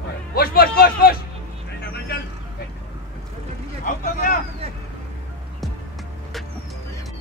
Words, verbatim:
Push push push push out हो गया।